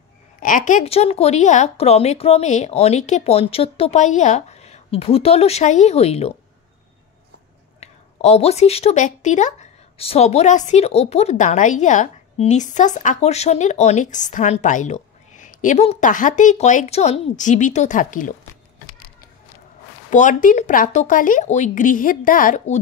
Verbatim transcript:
এক একজন করিয়া ক্রমে ক্রমে অনেকে পঞ্চত্ব পাইয়া ভূতলশায়ী হইল। অবশিষ্ট ব্যক্তিরা শবরাশির ওপর দাঁড়াইয়া নিঃশ্বাস আকর্ষণের অনেক স্থান পাইল এবং তাহাতেই কয়েকজন জীবিত থাকিল। পরদিন প্রাতকালে ওই গৃহের দ্বার